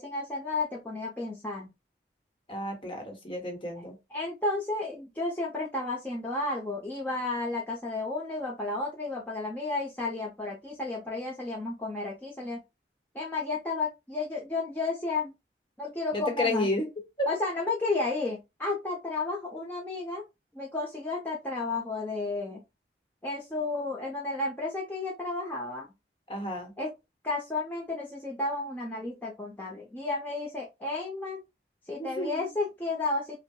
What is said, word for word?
sin hacer nada te pone a pensar. Ah, claro, sí, ya te entiendo. Entonces yo siempre estaba haciendo algo, iba a la casa de una, iba para la otra, iba para la amiga y salía por aquí, salía por allá, salíamos a comer aquí, salía... Es más, ya estaba, ya, yo, yo, yo decía, no quiero comer. ¿Ya te querés ir? O sea, no me quería ir. Hasta trabajo, una amiga me consiguió hasta trabajo de, en su, en donde la empresa que ella trabajaba, ajá, es, casualmente necesitaban un analista contable. Y ella me dice, Eyman, si te hubieses quedado, si